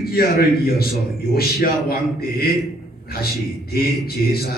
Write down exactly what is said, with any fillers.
히스기야를 이어서 요시야 왕 때에 다시 대제사